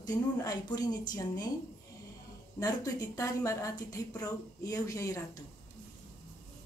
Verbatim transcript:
Tenun ai purini tianei, naruto i te tari mara ati te prau i au hia i ratu.